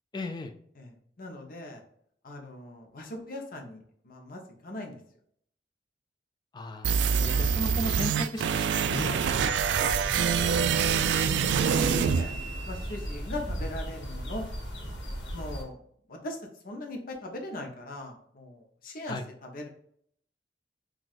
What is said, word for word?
ええええ。ええ、なので、あの、和食屋さんに、ままず行かないんですよ。ああ、なるほど。じゃ、そもそも選択肢としてないってことですか？で、ま、主人が食べられるもの、もう私たちそんなにいっぱい食べれないから、もうシェアはい。して食べる。